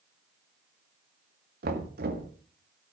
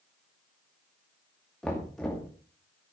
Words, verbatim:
(no speech)